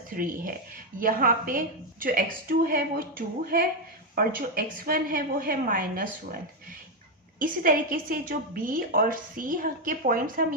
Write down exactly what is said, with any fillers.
Three है। यहाँ पे जो एक्स टू है वो टू है और जो एक्स वन है वो है माइनस वन। इसी तरीके से जो बी और सी के पॉइंट्स हम